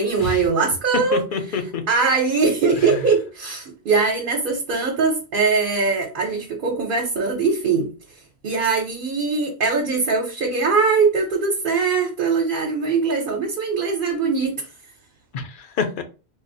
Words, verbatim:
Aí eu lascou. Aí, e aí nessas tantas, é, a gente ficou conversando, enfim. E aí ela disse, aí eu cheguei, ai, deu tudo certo, elogiaram o meu inglês. Ela, mas seu inglês não é bonito.